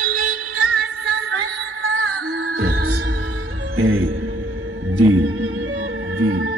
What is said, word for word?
S A D D